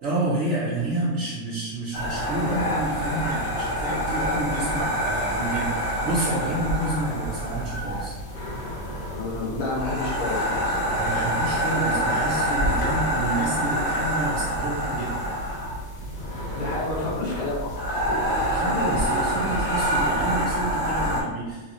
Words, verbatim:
آه، وهي أغانيها مش مش مش مشهورة أوي فاهم، يعني مش هتلاقي كتير أوي بيسمع أغانيها. بُص هو تامر حسني ما باسمعوش خالص. إمم، لأ ما باحبوش خالص بصراحة. ما باحبوش خالص، باحسه بجد من الناس اللي بتغني بصوتها جدًا. دي حاجة وحشة والّا مش حلوة أصلًا؟ خالص، هو صوته تحسه بيغني بصوته كده بي